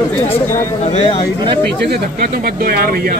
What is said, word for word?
अबे पीछे से धक्का तो मत दो यार भैया।